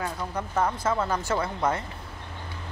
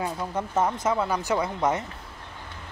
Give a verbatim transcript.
không tám tám sáu ba năm sáu bảy không bảy.